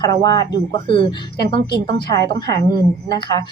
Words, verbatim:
ฆราวาสอยู่ก็คือยังต้องกินต้องใช้ต้องหาเงินนะคะ